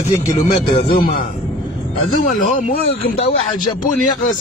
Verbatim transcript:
ثلاثين كيلومتر هذوما هذوما اللي هم ممكن تاع واحد جابوني يقرا